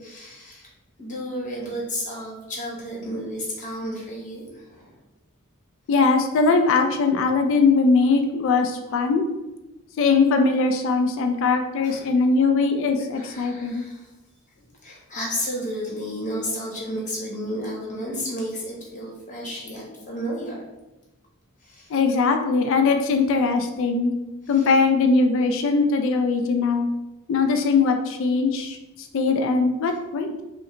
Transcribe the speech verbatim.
Do reboots of childhood movies count for you? Yes, the live action Aladdin remake was fun. Seeing familiar songs and characters in a new way is exciting. Absolutely. Nostalgia mixed with new elements makes it feel fresh yet familiar. Exactly, and it's interesting comparing the new version to the original, noticing what changed, stayed, and what worked.